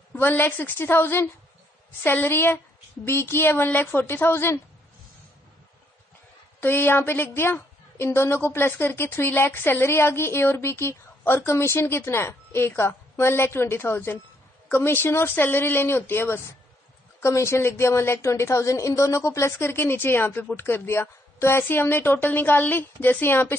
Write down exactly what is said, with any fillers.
One lakh sixty thousand salary है, B की है वन लैख फोर्टी थाउजेंड। तो ये यहाँ पे लिख दिया, इन दोनों को प्लस करके थ्री लैख सैलरी आ गई ए और बी की, और कमीशन कितना है ए का one lakh twenty thousand. Commission और सैलरी लेनी होती है बस, कमीशन लिख दिया वन लैख ट्वेंटी थाउजेंड, इन दोनों को प्लस करके नीचे यहाँ पे पुट कर दिया। तो ऐसे हमने टोटल निकाल ली, जैसे यहाँ पे